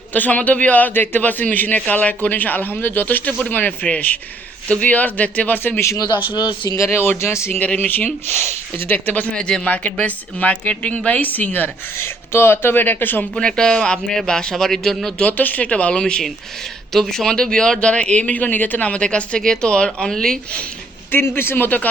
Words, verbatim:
তো সমস্ত ভিউয়ার্স দেখতে পাচ্ছেন মেশিনের কালার কন্ডিশন আলহামদুলিল্লাহ যথেষ্ট পরিমাণে ফ্রেশ। তো ভিউয়ার্স দেখতে পাচ্ছেন মেশিনগুলো আসলে সিঙ্গারের অরিজিনাল সিঙ্গারের মেশিন। এই যে দেখতে পাচ্ছেন এই যে market by marketing by singer. তো তবে এটা একটা সম্পূর্ণ একটা আপনার বাসা বাড়ির জন্য যথেষ্ট একটা ভালো মেশিন। তো সমস্ত ভিউয়ার্স যারা এই মেশিনগুলো নিতে চান আমাদের কাছ থেকে, তো অনলি তিন পিসের মতো